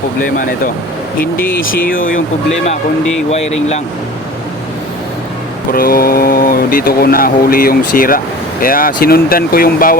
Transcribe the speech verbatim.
Problema nito, hindi E C U yung problema, kundi wiring lang. Pero dito ko nahuli yung sira, kaya sinundan ko yung bawat